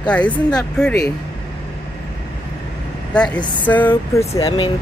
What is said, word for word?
Guys, isn't that pretty? That is so pretty. I mean,